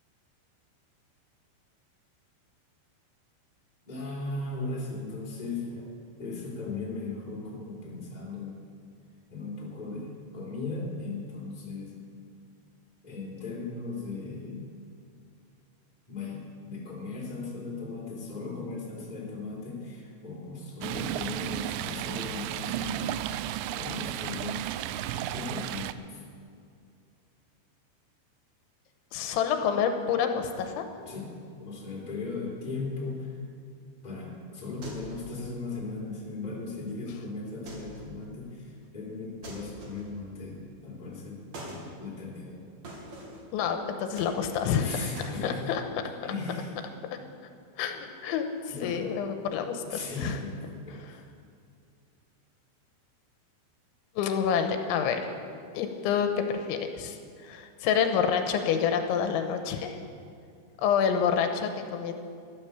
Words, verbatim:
Ah, ¿ves? Entonces, mira, eso también me dejó como pensando en, en un poco de comida. Entonces, en términos de, vaya, de comer salsa de tomate, solo comer salsa de tomate o solo comer salsa de tomate, ¿cuál sería tu preferencia? ¿Solo comer pura mostaza? Sí, o sea, el periodo de tiempo para solo comer mostaza es una semana. Sin embargo, si eliges comer salsa de tomate, eh, te vas a comer durante, al parecer, la eternidad. No, entonces la mostaza. Sí, me voy por la mostaza. Sí, Mm, Vale, a ver. ¿Y tú qué prefieres? ¿Ser el borracho que llora toda la noche? ¿O el borracho que comienza?